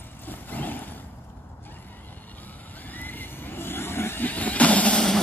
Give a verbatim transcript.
(no speech)